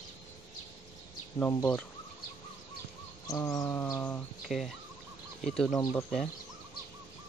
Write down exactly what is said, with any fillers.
nomor. Oke, itu nomornya.